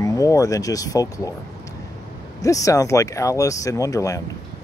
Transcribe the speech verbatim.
more than just folklore. This sounds like Alice in Wonderland.